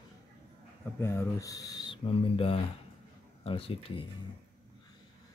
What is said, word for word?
tapi harus memindah L C D.